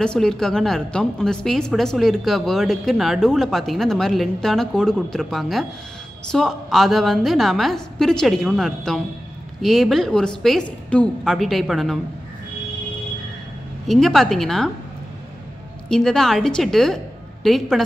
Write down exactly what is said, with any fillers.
சொல்லியிருக்காங்கன்னு அர்த்தம். அந்த ஸ்பேஸ் விட சொல்லியிருக்க வேர்டுக்கு நடுவில் பார்த்தீங்கன்னா இந்த மாதிரி லென்த்தான கோடு கொடுத்துருப்பாங்க. ஸோ அதை வந்து நாம் பிரித்து அடிக்கணும்னு அர்த்தம். ஏபிள் ஒரு ஸ்பேஸ் டூ அப்படி டைப் பண்ணணும். இங்கே பார்த்தீங்கன்னா இந்த இதை அடிச்சுட்டு டெலிட் பண்ண